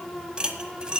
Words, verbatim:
(no speech)